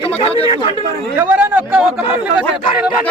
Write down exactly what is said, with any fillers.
ఎవరైనా ఒక్క ఒక్క